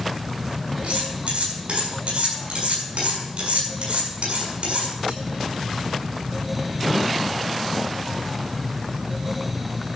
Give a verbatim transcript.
(no speech)